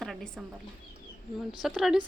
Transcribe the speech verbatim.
सतरा डिसेंबरला. सतरा डिसेंबर